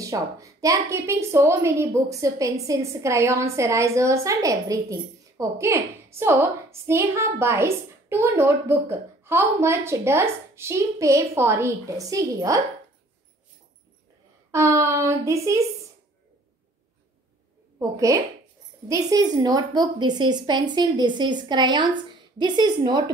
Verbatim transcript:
shop. They are keeping so many books, pencils, crayons, erasers and everything. Okay. So, Sneha buys two notebooks. How much does she pay for it? See here. Uh, this is, okay. This is notebook, this is pencil, this is crayons, this is notebook.